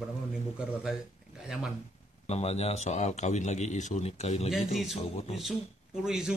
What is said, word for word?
namanya menimbulkan rasa nggak nyaman. Namanya soal kawin lagi, isu nih kawin lagi itu isu, isu, puluh isu